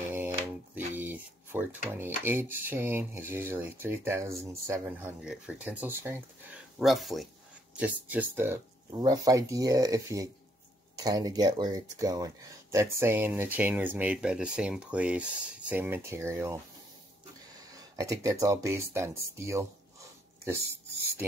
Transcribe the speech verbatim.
And the four twenty H chain is usually three thousand seven hundred for tensile strength, roughly. Just, just a rough idea if you kind of get where it's going. That's saying the chain was made by the same place, same material. I think that's all based on steel. Just